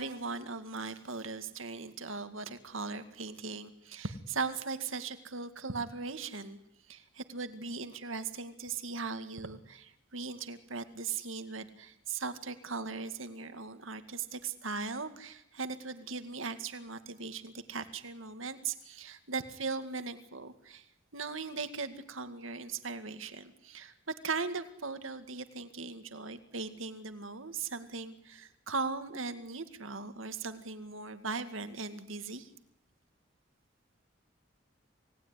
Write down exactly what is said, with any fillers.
Having one of my photos turn into a watercolor painting sounds like such a cool collaboration. It would be interesting to see how you reinterpret the scene with softer colors in your own artistic style, and it would give me extra motivation to capture moments that feel meaningful, knowing they could become your inspiration. What kind of photo do you think you enjoy painting the most? Something calm and neutral, or something more vibrant and busy?